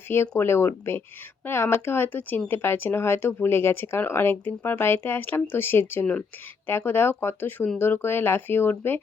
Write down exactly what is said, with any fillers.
লাফিয়ে কোলে উঠবে। মানে আমাকে হয়তো চিনতে পারছে না, হয়তো ভুলে গেছে, কারণ অনেক দিন পর বাড়িতে আসলাম তো সেজন্য। দেখো দেখো কত সুন্দর করে লাফিয়ে উঠবে।